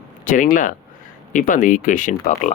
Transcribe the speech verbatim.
சரிங்களா? இப்போ அந்த ஈக்குவேஷன் பார்க்கலாம்.